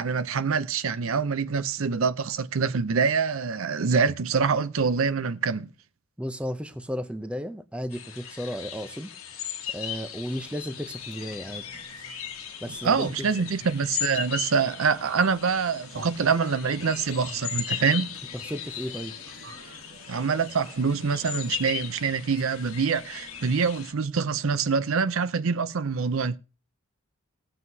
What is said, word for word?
يعني ما اتحملتش يعني، اول ما لقيت نفسي بدات اخسر كده في البدايه زعلت بصراحه، قلت والله ما انا مكمل. بص، هو مفيش خسارة في البداية، عادي يبقى في خسارة أقصد. آه ومش لازم تكسب في البداية، عادي. بس اه بعدين مش لازم تكسب. تكسب، بس بس انا بقى فقدت الامل لما لقيت نفسي بخسر، انت فاهم. أنت خسرت في إيه طيب؟ عمال ادفع فلوس مثلا ومش لاقي مش لاقي نتيجه، ببيع ببيع والفلوس بتخلص في نفس الوقت، لان انا مش عارف ادير اصلا الموضوع.